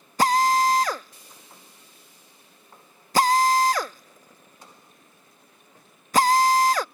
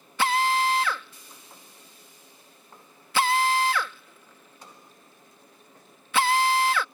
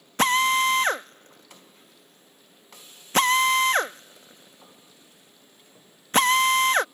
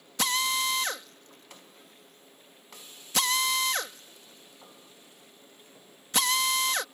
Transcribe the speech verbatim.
(no speech)